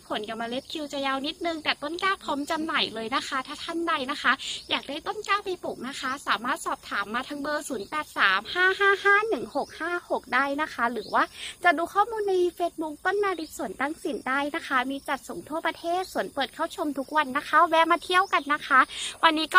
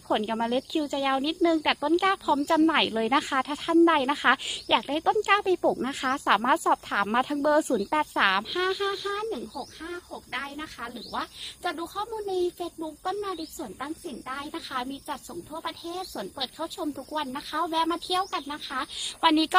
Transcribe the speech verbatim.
ผลกับเมล็ดคิวจะยาวนิดนึงแต่ต้นกล้าพร้อมจำหน่ายเลยนะคะถ้าท่านใดนะคะอยากได้ต้นกล้าไปปลูกนะคะสามารถสอบถามมาทางเบอร์ศูนย์ แปด สาม ห้า ห้า ห้า หนึ่ง หก ห้า หกได้นะคะหรือว่าจะดูข้อมูลใน เฟซบุ๊ก ต้นนาริสสวนตั้งสินได้นะคะมีจัดส่งทั่วประเทศสวนเปิดเข้าชมทุกวันนะคะแวะมาเที่ยวกันนะคะวันนี้ก็